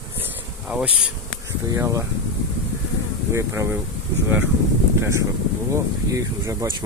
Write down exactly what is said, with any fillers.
А ось стояла, виправив зверху те, що було, і вже бачимо